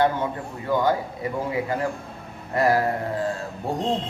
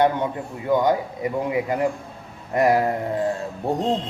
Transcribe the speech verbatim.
মঠে পুজো হয় এবং এখানে বহু